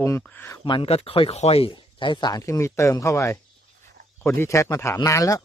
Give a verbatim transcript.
งมันก็ค่อยๆใช้สารเคมีเติมเข้าไปคนที่แชทมาถามนานแล้ว